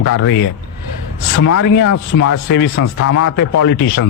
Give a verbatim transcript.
ਕਰ ਰਹੀ ਹੈ। ਸਮਾਰੀਆਂ ਸਮਾਜ ਸੇਵੀ ਸੰਸਥਾਵਾਂ ਅਤੇ ਪੋਲੀਟੀਸ਼ੀਅਨ